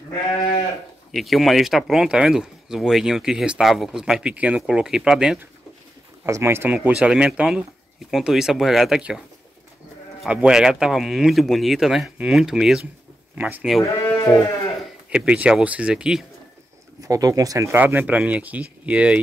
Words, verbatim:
E aqui o manejo está pronto, tá vendo? Os borreguinhos que restavam, os mais pequenos eu coloquei pra dentro. As mães estão no coice se alimentando. Enquanto isso a borregada tá aqui, ó. A borregada tava muito bonita, né? Muito mesmo. Mas que nem eu vou repetir a vocês aqui. Faltou concentrado, né, pra mim aqui. E aí